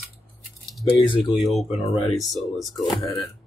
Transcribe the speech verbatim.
basically open already, so let's go ahead and